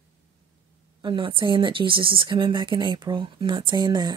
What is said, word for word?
I'm not saying that Jesus is coming back in April. I'm not saying that.